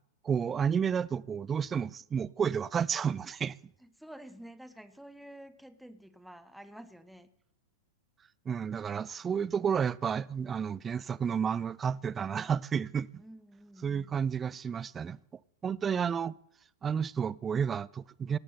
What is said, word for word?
こうアニメだとこうどうしてももう声で分かっちゃうのでそうですね、確かにそういう欠点っていうか、まあ、ありますよね。うん、だからそういうところはやっぱあの原作の漫画勝ってたなという、うんうん、そういう感じがしましたね。本当にあのあの人はこう絵がと原